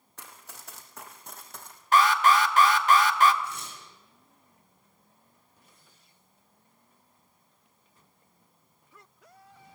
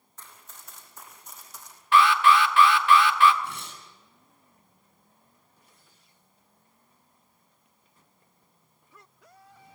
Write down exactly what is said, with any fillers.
(no speech)